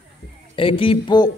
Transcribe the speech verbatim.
Equipo